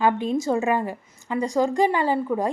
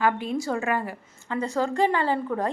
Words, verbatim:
அப்படின்னு சொல்கிறாங்க. அந்த சொர்க்க நலன் கூட